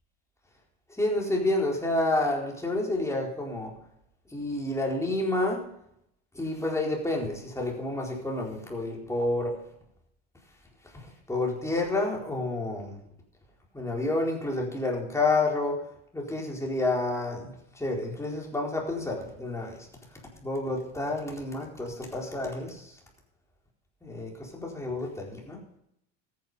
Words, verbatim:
Sí, no estoy viendo, o sea, lo chévere sería como ir a Lima y pues ahí depende, si sale como más económico ir por, por tierra o, o en avión, incluso alquilar un carro, lo que dice sería chévere. Entonces vamos a pensar de una vez. Bogotá, Lima, costo pasajes, eh, costo pasaje Bogotá, Lima.